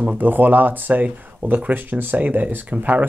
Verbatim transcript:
Some of the ghulat say, or the Christians say, there is comparison